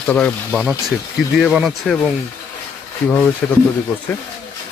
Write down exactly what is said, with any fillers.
তারা বানাচ্ছে, কি দিয়ে বানাচ্ছে এবং কিভাবে সেটা তৈরি করছে